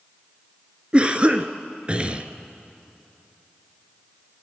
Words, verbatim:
(no speech)